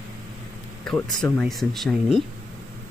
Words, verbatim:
Coat's still nice and shiny.